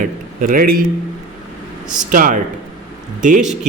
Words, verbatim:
Ready start. देश की